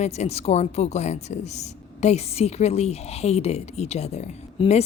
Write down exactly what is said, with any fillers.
and scornful glances. They secretly hated each other. Miss